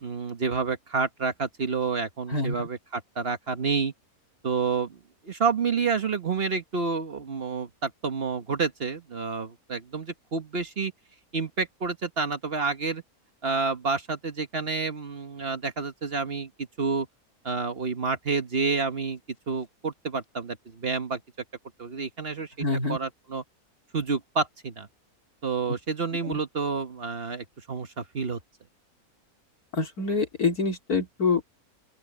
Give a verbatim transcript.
উম যেভাবে খাট রাখা ছিল এখন হ্যাঁ, হ্যাঁ। সেভাবে খাটটা রাখা নেই। তো সব মিলিয়ে আসলে ঘুমের একটু ম তারতম্য ঘটেছে। আ একদম যে খুব বেশি ইমপ্যাক্ট পড়েছে তা না। তবে আগের আ বাসাতে যেখানে উম আ দেখা যাচ্ছে যে আমি কিছু আ ওই মাঠে যেয়ে আমি কিছু করতে পারতাম দ্যাট ইস ব্যায়াম বা কিছু একটা করতে পারতাম। কিন্তু এখানে আসলে সেটা হ্যাঁ, হ্যাঁ। করার কোন সুযোগ পাচ্ছি না। তো সেজন্যই মূলত আ একটু সমস্যা ফিল হচ্ছে। আসলে এই জিনিসটা একটু